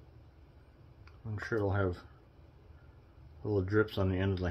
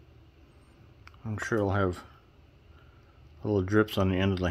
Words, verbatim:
I'm sure it'll have little drips on the end of the